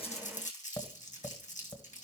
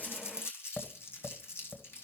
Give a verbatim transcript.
(no speech)